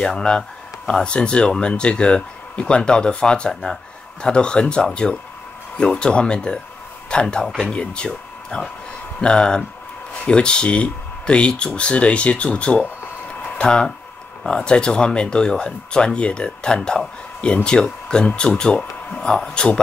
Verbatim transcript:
洋啦，啊，甚至我们这个一贯道的发展呢、啊，它都很早就有这方面的探讨跟研究啊。那尤其对于祖师的一些著作，他啊在这方面都有很专业的探讨、研究跟著作啊出版。